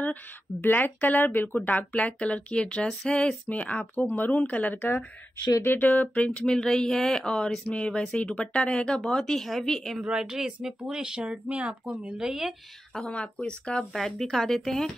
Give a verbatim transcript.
Black colour, बिल्कुल dark black colour की ये ड्रेस है। इसमें आपको मरून कलर का शेडेड प्रिंट मिल रही है और इसमें वैसे ही दुपट्टा रहेगा। बहुत ही हैवी एम्ब्रॉयडरी इसमें पूरे शर्ट में आपको मिल रही है। अब हम आपको इसका बैक दिखा देते हैं।